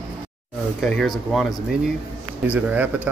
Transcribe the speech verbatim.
Okay, here's Iguana's menu. These are their appetizers.